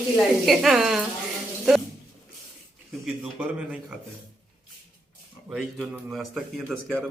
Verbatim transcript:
हाँ तो क्योंकि दोपहर में नहीं खाते हैं, वही जो नाश्ता किए दस ग्यारह